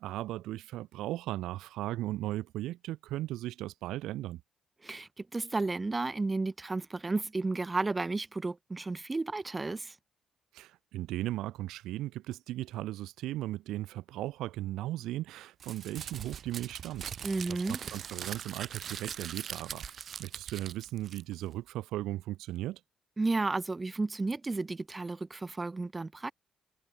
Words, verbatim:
Aber durch Verbrauchernachfragen und neue Projekte könnte sich das bald ändern. Gibt es da Länder, in denen die Transparenz eben gerade bei Milchprodukten schon viel weiter ist? In Dänemark und Schweden gibt es digitale Systeme, mit denen Verbraucher genau sehen, von welchem Hof die Milch stammt. Das Mhm. macht Transparenz im Alltag direkt erlebbarer. Möchtest du denn wissen, wie diese Rückverfolgung funktioniert? Ja, also wie funktioniert diese digitale Rückverfolgung dann praktisch?